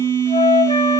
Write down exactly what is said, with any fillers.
(no speech)